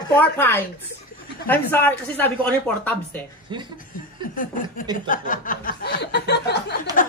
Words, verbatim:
Four pints. I'm sorry, kasi sabi ko ano yung four tubs eh.